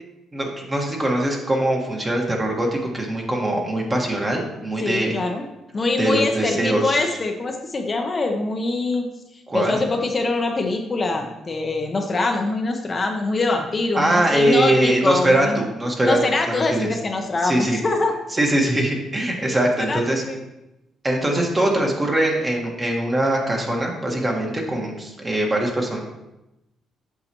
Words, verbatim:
No, no sé si conoces cómo funciona el terror gótico, que es muy como muy pasional, muy Sí, de, claro. Muy, de muy los este, el tipo deseos. este, ¿cómo es que se llama? Es muy, de hecho hace ¿Cuál? poco hicieron una película de Nostradamus, muy Nostradamus, muy de vampiros, muy Ah, así eh, nórdico, Nosferatu, muy Nosferatu, ¿te Nosferatu, es es que refieres? Sí, Nostradamus. sí, sí, sí, sí, exacto. Nosferatu, Entonces, sí. entonces todo transcurre en, en una casona, básicamente, con eh, varios personajes